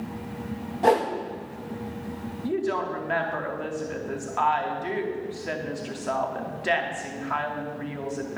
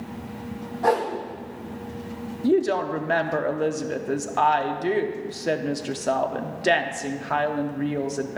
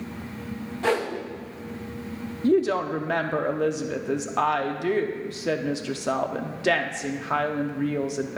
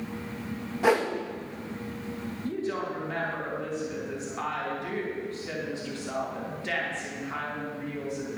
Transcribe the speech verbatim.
"You don't remember Elizabeth as I do," said Mister Salvin, dancing Highland reels at